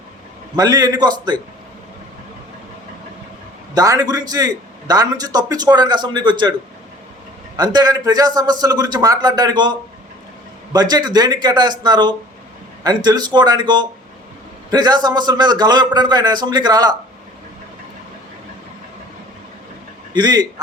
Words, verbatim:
మళ్ళీ ఎన్నిక వస్తుంది. దాని గురించి దాని నుంచి తప్పించుకోవడానికి అసెంబ్లీకి వచ్చాడు. అంతేగాని ప్రజా సమస్యల గురించి మాట్లాడడానికో, బడ్జెట్ దేనికి కేటాయిస్తున్నారో అని తెలుసుకోవడానికో, ప్రజా సమస్యల మీద గలవెప్పడానికో ఆయన అసెంబ్లీకి రాలా. ఇది